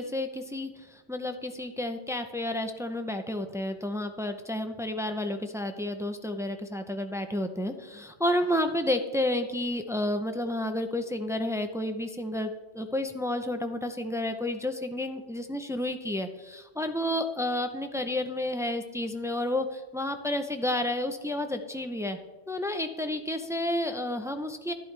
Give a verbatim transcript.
जैसे किसी मतलब किसी कै कैफ़े या रेस्टोरेंट में बैठे होते हैं, तो वहाँ पर चाहे हम परिवार वालों के साथ या दोस्त वगैरह के साथ अगर बैठे होते हैं और हम वहाँ पे देखते हैं कि अ, मतलब हाँ, अगर कोई सिंगर है, कोई भी सिंगर अ, कोई स्मॉल छोटा-मोटा सिंगर है, कोई जो सिंगिंग जिसने शुरू ही की है और वो अ, अपने करियर में है इस चीज़ में और वो वहाँ पर ऐसे गा रहा है, उसकी आवाज़ अच्छी भी है, तो ना एक तरीके से अ, हम उसकी